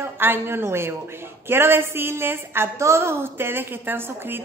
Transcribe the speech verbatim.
Año nuevo. Quiero decirles a todos ustedes que están suscritos